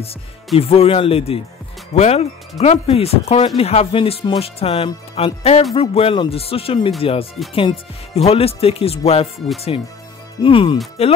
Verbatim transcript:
Ivorian lady. Well, Grand P is currently having his much time, and everywhere on the social medias he can't he always take his wife with him. Hmm. A lot